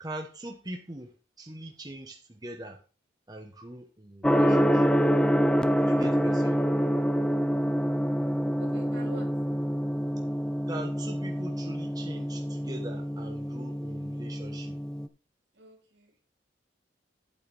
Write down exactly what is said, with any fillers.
Can two people truly change together and grow in a relationship? You get the question? Okay, can what? Can two people truly change together and grow in a relationship? Okay.